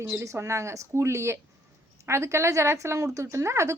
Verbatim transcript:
அப்படின்னு சொல்லி சொன்னாங்க ஸ்கூல்லையே. அதுக்கெல்லாம் ஜெராக்ஸ் எல்லாம் கொடுத்துக்கிட்டு இருந்தேன். அது